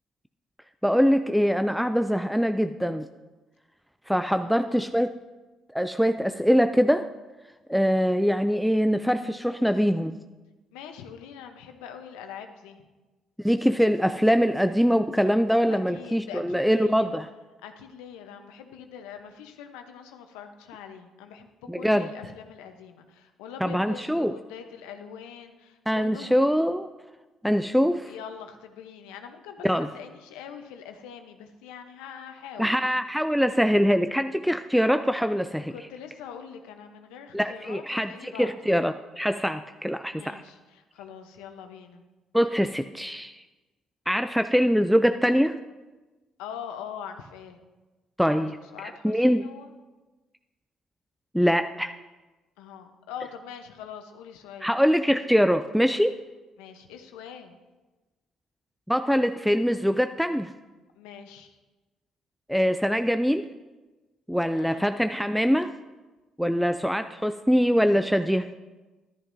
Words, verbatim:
باقول لِك إيه، أنا قاعدة زهقانة جدًا، فحضّرت شوية أ شوية أسئلة كده آآ، يعني إيه، نفرفش روحنا بيهم. ماشي قولي لي أنا باحب أوي الألعاب دي. ليكِ في الأفلام القديمة والكلام ده والّا ما أكيد لكيش والّا إيه أكيد ليّا، الوضع؟ أكيد ليّا، ده أنا باحب جدًا الأ ما فيش فيلم قديم أصلًا ما اتفرجتش عليه، أنا باحب كل بجد؟ الأفلام القديمة، طب والأبيض وأسود هنشوف. وبداية الألوان كلّهم. هنشوف، هنشوف. يالّا اختبريني، أنا ممكن بس ما يالّا. تلاقينيش أوي في الأسامي، بس يعني ه هاحاول. هاحاول أسهّلها لِك، هادّيكِ اختيارات واحاول أسهّلها كنت لسه لِك. هاقول لِك أنا من غير لأ في، اختيارات دي هادّيكِ صعبة. اختيارات، هاساعدِك، لأ هاساعدِك. ماشي، خلاص يالّا بينا. بُصّي يا ستي، عارفة فيلم الزوجة التانية؟ آه، آه عارفاه. طيب سعاد حسني مين هو؟ لأ. أها، آه طب ماشي خلاص قولي السؤال هاقول لِك خلاص. اختيارات ماشي؟ ماشي، إيه السؤال؟ بطلة فيلم الزوجة التانية. ماشي. آآ سناء جميل والّا فاتن حمامة والّا سعاد حسني والّا شادية؟